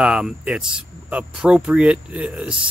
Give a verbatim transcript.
Um, it's appropriate uh,